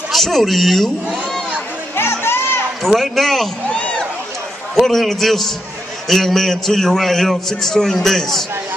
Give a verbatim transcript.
true to you. But right now, we're going to introduce a young man to you right here on six string bass.